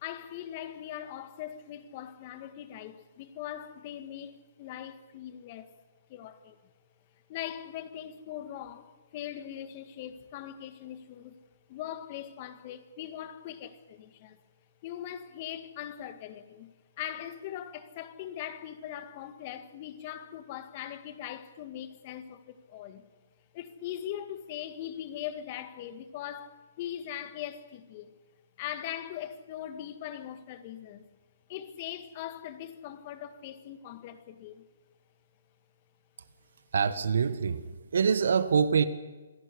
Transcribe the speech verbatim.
I feel like we are obsessed with personality types because they make life feel less chaotic. Like when things go wrong, failed relationships, communication issues, workplace conflict, we want quick explanations. Humans hate uncertainty. And instead of accepting that people are complex, we jump to personality types to make sense of it all. It's easier to say he behaved that way because he is an A S T P and than to explore deeper emotional reasons. It saves us the discomfort of facing complexity. Absolutely. It is a coping